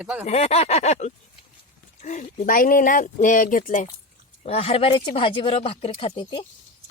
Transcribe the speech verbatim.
बाईने ना घेतलंय हरभऱ्याची भाजी बरोबर भाकरी खाते ती.